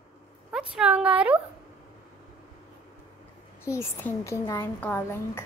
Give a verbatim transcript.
What's wrong, Aru? He's thinking I'm calling.